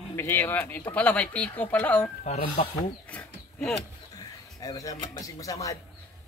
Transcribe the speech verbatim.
Bihira. Ito pala, may piko pala oh. Parang bako. Ay, basta masing masamad.